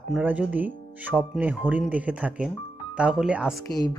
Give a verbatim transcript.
আপনারা যদি স্বপ্নে হরিণ দেখে থাকেন তাহলে আজকে এই